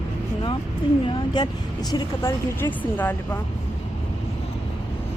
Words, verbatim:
Ne yaptın ya? Gel içeri kadar gireceksin galiba.